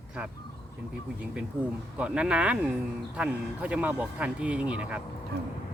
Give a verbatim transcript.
ครับเป็นพี่ผู้หญิงเป็นภูมิก่อนนานๆท่านเขาจะมาบอกท่านที่อย่างนี้นะครับ